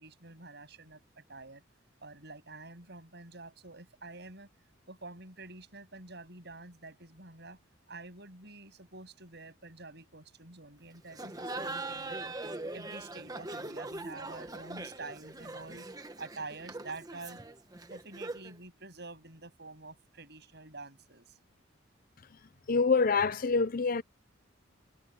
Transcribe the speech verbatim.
traditional Maharashtrian attire, or like I am from Punjab, so if I am uh, performing traditional Punjabi dance, that is Bhangra, I would be supposed to wear Punjabi costumes only, and that is the same thing in every state of India. We have our own styles and own attires that are definitely be preserved in the form of traditional dances. You were absolutely